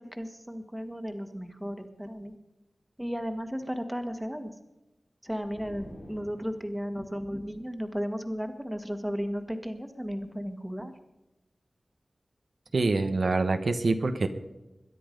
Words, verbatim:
que es un juego de los mejores para mí. Y además es para todas las edades. O sea, mira, nosotros que ya no somos niños no podemos jugar, pero nuestros sobrinos pequeños también lo pueden jugar. Sí, la verdad que sí, porque